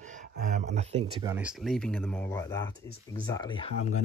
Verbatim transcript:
Um, and I think, to be honest, leaving in the mall like that is exactly how I'm going